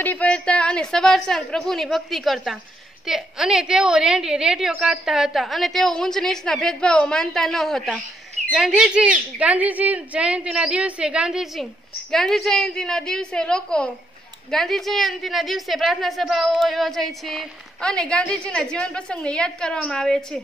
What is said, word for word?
પહેરતા અને સવાર સાંજ પ્રભુની ભક્તિ કરતા તે અને તેઓ રેડિયો કાઢતા હતા અને તેઓ ઊંચ નીચના ભેદભાવો માનતા ન હતા. ગાંધીજી ગાંધીજી જયંતિના દિવસે ગાંધીજી ગાંધી જયંતિના દિવસે લોકો ગાંધી જયંતિના દિવસે પ્રાર્થના સભાઓ યોજાય છે અને ગાંધીજીના જીવન પ્રસંગને યાદ કરવામાં આવે છે.